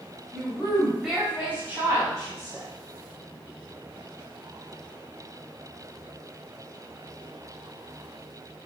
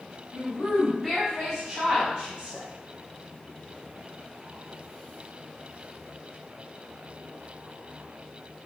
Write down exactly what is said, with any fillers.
"You rude, bare-faced child," she'd say.